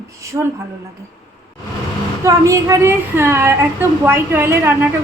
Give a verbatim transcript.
ভীষণ ভালো লাগে। তো আমি এখানে একদম হোয়াইট অয়েলে রান্নাটা